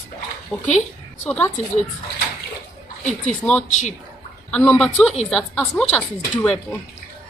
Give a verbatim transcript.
Okay, so that is it. It is not cheap. And number two is that as much as it's durable,